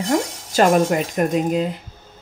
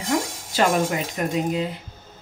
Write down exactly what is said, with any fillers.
हम चावल को ऐड कर देंगे।